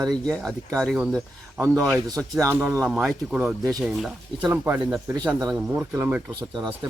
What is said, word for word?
ಜನರಿಗೆ ಅಧಿಕಾರಿಗೆ ಒಂದು ಒಂದು ಇದು ಸ್ವಚ್ಛತೆ ಆಂದೋಲನ ಮಾಹಿತಿ ಕೊಡುವ ಉದ್ದೇಶದಿಂದ ಇಚಲಂಪಾಡಿಯಿಂದ ಪಿರಿಶಾಂತ ಮೂರು ಕಿಲೋಮೀಟರ್ ಸ್ವಚ್ಛ ರಸ್ತೆ